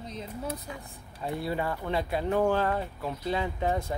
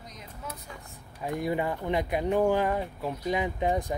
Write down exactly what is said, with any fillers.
Muy hermosas. Hay una, una canoa con plantas.